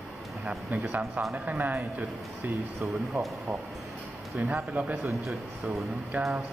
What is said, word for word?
นะครับ หนึ่งจุดสามสอง ได้ข้างในจุดสี่ศูนย์หกหก ศูนย์จุดห้าเป็นลบได้ ศูนย์จุดศูนย์เก้า